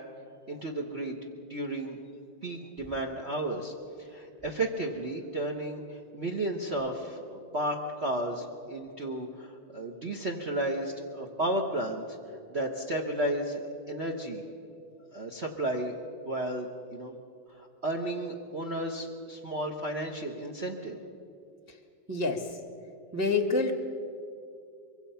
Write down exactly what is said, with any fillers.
into the grid during peak demand hours, effectively turning millions of uh, parked cars into uh, decentralized uh, power plants that stabilize energy uh, supply while you know earning owners small financial incentive. Yes, vehicle